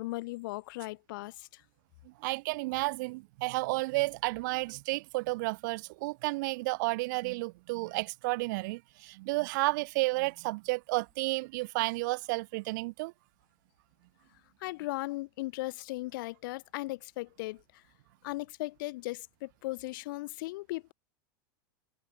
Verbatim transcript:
normally walk right past. I can imagine. I have always admired street photographers who can make the ordinary look too extraordinary. Do you have a favorite subject or theme you find yourself returning to? I drawn interesting characters and expected unexpected juxtapositions. Seeing people